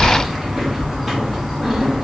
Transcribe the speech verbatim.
(no speech)